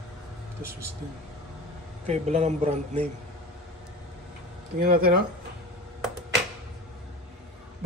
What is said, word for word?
Ito Swiss din. Kaya ba lang ang brand name. Tingnan natin ha.